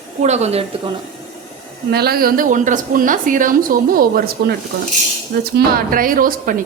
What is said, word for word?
கூட கொஞ்சம் எடுத்துக்கணும். மிளகு வந்து ஒன்றரை ஸ்பூன்னா சீரகம் சோம்பு ஒவ்வொரு ஸ்பூன் எடுத்துக்கணும். இதை சும்மா ட்ரை ரோஸ்ட் பண்ணி